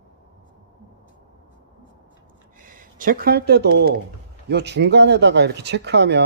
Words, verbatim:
체크할 때도 이 중간에다가 이렇게 체크하면